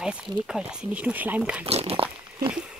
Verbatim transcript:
weiß für Nicole, dass sie nicht nur Schleim kann.